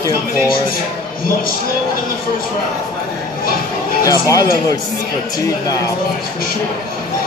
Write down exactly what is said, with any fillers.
Much slower than the first round. Yeah, Marlon looks fatigued now.